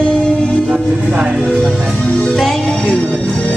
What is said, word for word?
Thank you.